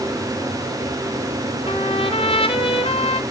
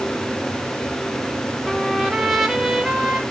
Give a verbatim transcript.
(no speech)